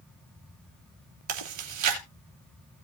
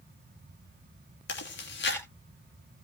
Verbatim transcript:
(no speech)